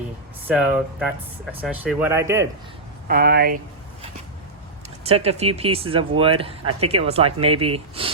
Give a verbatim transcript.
So that's essentially what I did. I took a few pieces of wood. I think it was like maybe